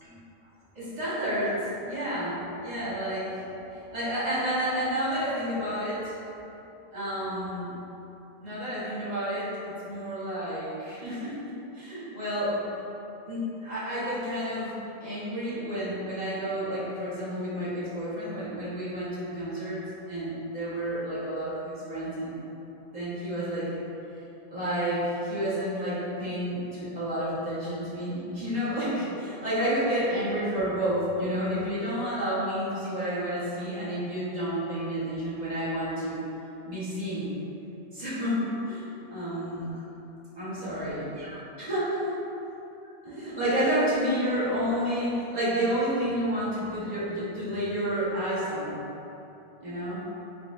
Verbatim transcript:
Standards. Yeah, yeah. Like, like, and, and, and now that I think about it, um, now that I think about it, it's more like, well, n- I, I get kind of angry when when I go, like, for example, with my ex-boyfriend, when when we went to the concert and there were like a lot of his friends, and then he was like like he wasn't like paying to a lot of attention to me, you know, like like I would get angry for both, you know, if you don't allow me to see what I want to see, and if you don't pay me attention when I want to be seen. So um I'm sorry. Like, I have to be your only, like, the only thing you want to put your, to lay your eyes on, you know.